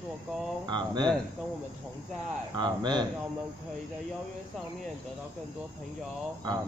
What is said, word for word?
做工，阿们，跟我们同在，阿们，让我们可以在邀约上面得到更多朋友，阿